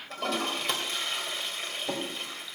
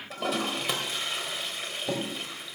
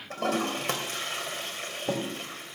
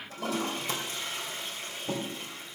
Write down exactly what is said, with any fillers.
(no speech)